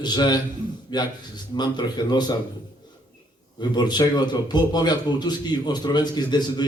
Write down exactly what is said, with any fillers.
że jak mam trochę nosa wyborczego, to powiat połtuski i ostrołęcki zdecyduje